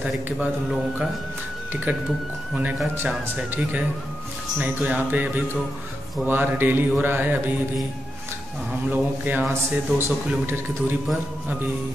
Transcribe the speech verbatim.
तारीख के बाद उन लोगों का टिकट बुक होने का चांस है, ठीक है। नहीं तो यहाँ पे अभी तो वार डेली हो रहा है। अभी भी हम लोगों के यहाँ से दो सौ किलोमीटर की दूरी पर अभी